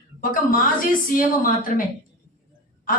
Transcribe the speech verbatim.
ఒక మాజీ సీఎం మాత్రమే